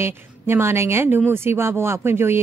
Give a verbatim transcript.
မြန်မာနိုင်ငံလူမှုစီးပွားဘဝဖွံ့ဖြိုးရေး